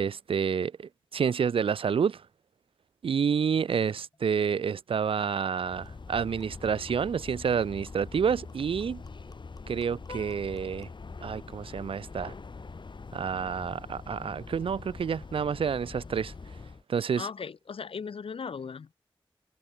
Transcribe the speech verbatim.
este, ciencias de la salud y este, estaba administración, ciencias administrativas y creo que, ay, ¿cómo se llama esta? Ah, ah, ah, ah, creo- no, creo que ya, nada más eran esas tres. Ah, Entonces, ok. O sea, y me surgió una duda.